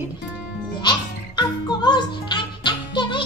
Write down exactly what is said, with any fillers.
Yes, of course. And, and can I